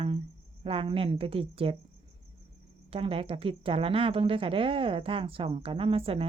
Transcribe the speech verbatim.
ล่างเน้นไปที่เจ็ดจังได๋ก็พิจารณาเบิ่งเด้อค่ะเด้อทางช่องก็นำมาเสนอ